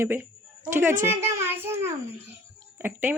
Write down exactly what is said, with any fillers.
নেবে, ঠিক আছে? একটাই